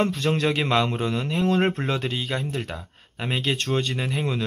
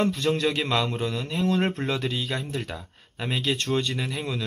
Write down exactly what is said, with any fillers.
부정적인 마음으로는 행운을 불러들이기가 힘들다. 남에게 주어지는 행운을